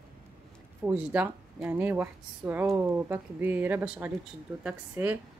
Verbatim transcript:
في وجده، يعني واحد الصعوبه كبيره باش غادي تشدوا داكسي